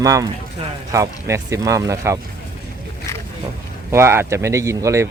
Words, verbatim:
มัมครับแม็กซิมัมนะครับว่าอาจจะไม่ได้ยินก็เลย